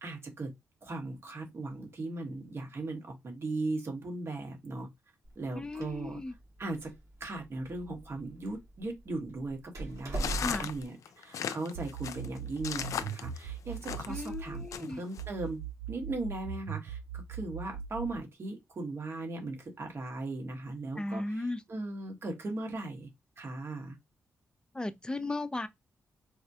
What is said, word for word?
อาจจะเกิดความคาดหวังที่มันอยากให้มันออกมาดีสมบูรณ์แบบเนาะแล้วอืก็มอาจจะขาดในเรื่องของความยุดยืดหยุ่นด้วยก็เป็นได้ค่ะอันเนี้ยเข้าใจคุณเป็นอย่างยิ่งเลยนะคะอยากจะขออืสอบถามคุณมเพิ่มเติมนิดหนึ่งได้ไหมคะก็คือว่าเป้าหมายที่คุณว่าเนี่ยมันคืออะไรนะคะแล้วอาก็เอ่อเกิดขึ้นเมื่อไหร่ค่ะเกิดขึ้นเมื่อวาน